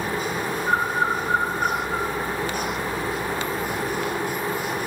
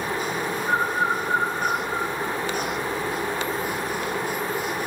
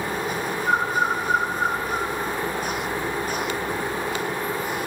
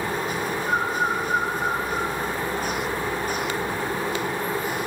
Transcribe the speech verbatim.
(no speech)